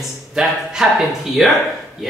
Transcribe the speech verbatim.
that happened here.